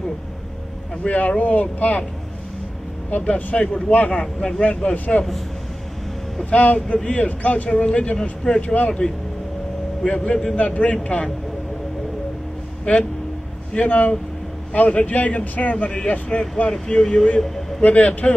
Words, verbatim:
And we are all part of that sacred water that ran by serpents. For thousands of years, culture, religion, and spirituality, we have lived in that dream time. And, you know, I was at Jagan ceremony yesterday, and quite a few of you were there too.